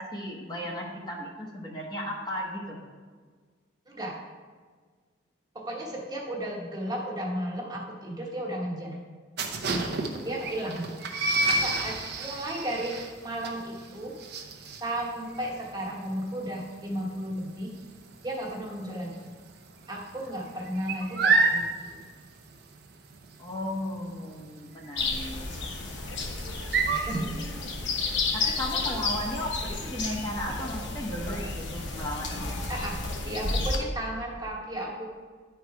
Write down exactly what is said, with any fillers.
Si bayangan hitam itu sebenarnya apa gitu? Enggak. Pokoknya setiap udah gelap, udah malam, aku tidur, dia udah ngejar. Dia hilang. Mulai dari malam itu sampai sekarang umurku udah lima puluh lebih, dia nggak pernah muncul lagi. Aku nggak pernah lagi bertemu. Oh, benar. Tapi kamu melawannya waktu itu dengan cara apa? Maksudnya jodoh gitu melawannya? Ah, ya pokoknya tangan kaki aku